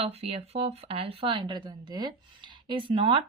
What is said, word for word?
of f of alpha என்றது வந்து is not